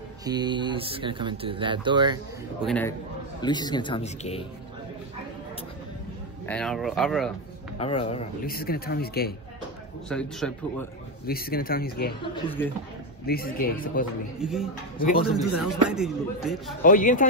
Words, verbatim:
He's gonna come in through that door. We're gonna, Lucy's gonna tell him he's gay. And I'll roll, I'll roll, I'll roll, I'll roll. Lucy's gonna tell him he's gay. So should I put what? Lucy's gonna tell him he's gay. Who's gay? Lucy's gay, supposedly. You gay? Supposedly. I didn't do that. I was my day, you little bitch. Oh, you gonna tell